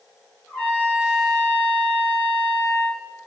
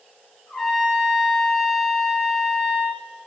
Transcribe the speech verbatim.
(no speech)